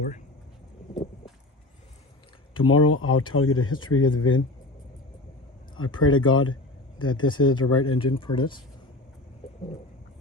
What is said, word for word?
Tomorrow I'll tell you the history of the V I N. I pray to God that this is the right engine for this.